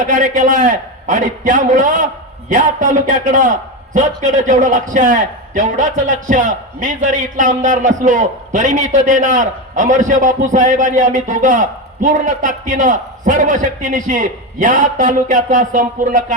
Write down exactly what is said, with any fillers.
कार्य केलाय आणि त्यामुळं या तालुक्याकडं जतकडे जेवढं लक्ष आहे तेवढंच लक्ष मी जरी इथला आमदार नसलो तरी मी इथं देणार. अमरशे बापू साहेब आणि आम्ही दोघं पूर्ण ताकदीनं सर्व शक्तीनिशी या तालुक्याचा संपूर्ण